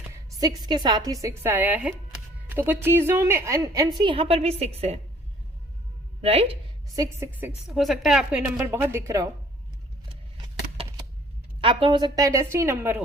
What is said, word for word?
Six के साथ ही six आया है, तो कुछ चीजों में एंड सी यहाँ पर भी सिक्स है, राइट, सिक्स सिक्स सिक्स। हो सकता है आपको ये नंबर बहुत दिख रहा हो, आपका हो सकता है डेस्टिनी नंबर हो।